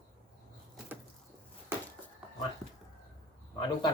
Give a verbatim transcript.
มามาดูกัน